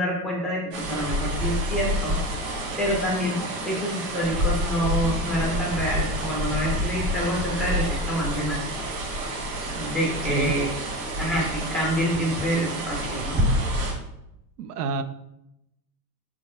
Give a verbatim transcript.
dar cuenta de que a lo mejor sí es cierto, pero también hechos históricos no, no eran tan reales. Bueno, una vez que leíste algo acerca del efecto Mandela, de que, ajá, que cambia el tiempo y el espacio, ¿no? Uh,